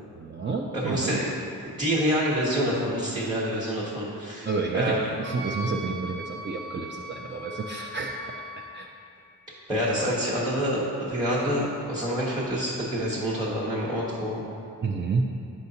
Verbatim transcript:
Das muss ja die reale Version davon ist die reale Version davon. Also egal, ja. Das muss ja nicht unbedingt jetzt auch Re-Apokalypse sein, aber weißt du. Naja, das einzige andere Reale, was am einfällt, ist, entweder sie wohnt halt an einem Ort, wo mhm.